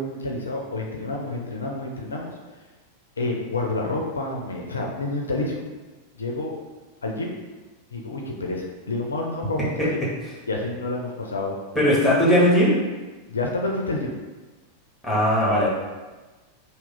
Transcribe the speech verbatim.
iniziamo, o entrenamos, entrenamos, entrenamos, eh, guardo la ropa, me, o sea, muy mentalizo. Llego al gym y digo, uy, qué pereza. Le digo, no, no, por y así no lo hemos pasado. ¿Pero estando ya en el gym? Ya estando en el gym. Ah, vale.